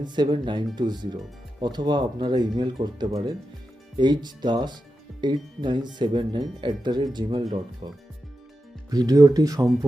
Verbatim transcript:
Seven nine two zero, অথবা আপনারা email করতে পারেন H Das eight nine seven nine at the rate Gmail dot com. ভিডিওটি সম্পূর্ণ